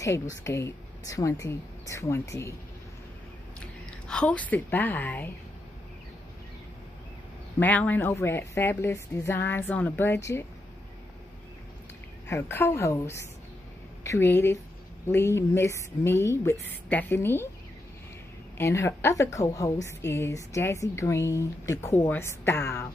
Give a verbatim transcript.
Tablescape twenty twenty. Hosted by Marilyn over at Fabulous Designs on a Budget. Her co-host, Creatively Miss Me with Stephanie. And her other co-host is Jazzy Green Decor Style.